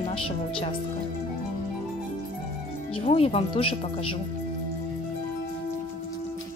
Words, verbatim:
нашего участка. Его я вам тоже покажу.